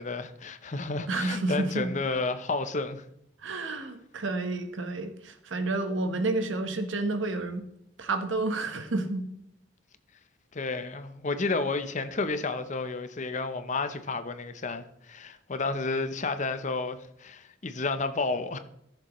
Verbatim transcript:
的单纯的好胜。可以可以，反正我们那个时候是真的会有人爬不动。对，我记得我以前特别小的时候，有一次也跟我妈去爬过那个山，我当时下山的时候一直让她抱我。